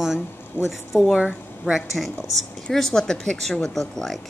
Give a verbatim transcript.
with four rectangles. Here's what the picture would look like.